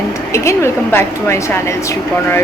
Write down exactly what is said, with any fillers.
And again welcome back to my channel Sriporna.